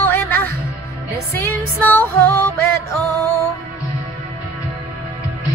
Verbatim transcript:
And I, there seems no hope at all.